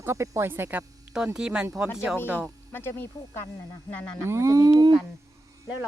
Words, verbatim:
ก็ไปปล่อยใส่กับต้นที่มันพร้อมที่จะออกดอกมันจะมีผู้กันนะนะนั่นๆมันจะมีผู้กันแล้วเรา